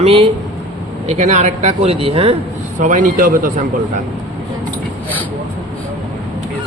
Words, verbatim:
আমি এখানে আরেকটা করে দিই, হ্যাঁ সবাই নিতে হবে তো স্যাম্পলটা।